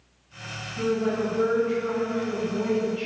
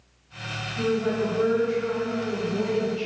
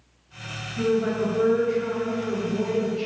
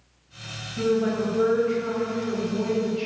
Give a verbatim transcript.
Feels like a bird trying to avoid a